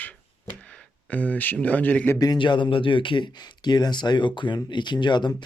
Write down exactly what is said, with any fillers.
Şimdi öncelikle birinci adımda diyor ki girilen sayıyı okuyun. İkinci adım